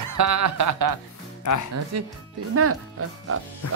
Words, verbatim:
哎，这那呃呃。